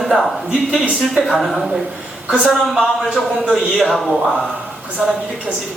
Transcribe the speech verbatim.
밑에 있을 때 가능한 거예요. 그 사람 마음을 조금 더 이해하고, 아, 그 사람이 이렇게 해서